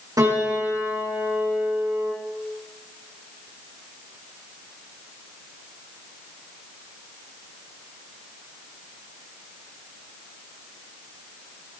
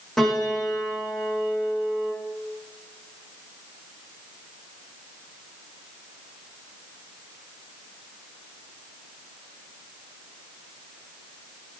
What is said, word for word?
(no speech)